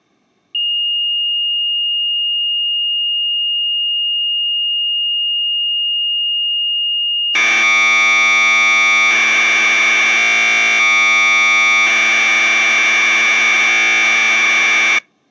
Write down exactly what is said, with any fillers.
(no speech)